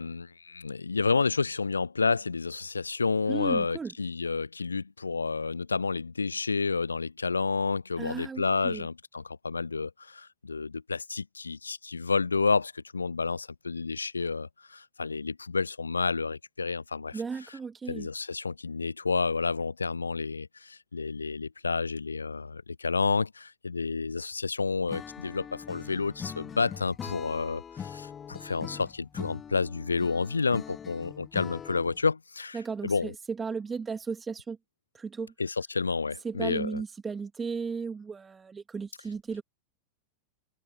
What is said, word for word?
Mmh, il y a vraiment des choses qui sont mis en place. Il y a des associations, Mmh, heu, cool. qui, heu, qui luttent pour, heu, notamment les déchets, heu, dans les calanques, au bord des Ah plages, hein, oui. parce que tu as encore pas mal de de de plastique qui qui qui vole dehors parce que tout le monde balance un peu des déchets, heu, enfin les les poubelles sont mal, heu, récupérées, enfin bref. D'accord, Donc il y a des OK. associations qui nettoient, voilà, volontairement les les les les plages et les, heu, les calanques. Il y a des associations, heu, qui développent à fond le vélo, qui se battent, hein, pour, heu, pour faire en sorte qu'il y ait une plus grande place du vélo en ville, hein, pour qu'on on calme un peu la voiture. D'accord, Mais donc c'est bon, c'est par le biais d'associations plutôt? essentiellement, ouais, C'est pas mais les heu municipalités ou heu, les collectivités lo